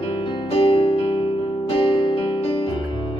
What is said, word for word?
(no speech)